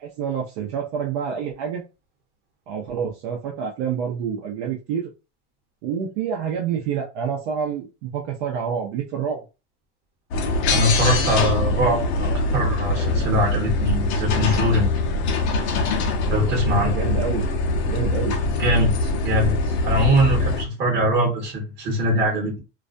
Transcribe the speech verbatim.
بحيث ان انا افصل، مش هقعد اتفرج بقى على اي حاجه او خلاص. انا اتفرجت على افلام برضو اجنبي كتير وفي عجبني فيه، لا انا صراحه بفكر اتفرج على رعب. ليك في الرعب؟ انا اتفرجت على رعب اكتر على سلسله عجبتني ذا كونجورينج، لو تسمع عنها. جامد قوي جامد قوي جامد جامد. انا عموما ما بحبش اتفرج على رعب بس السلسله دي عجبتني.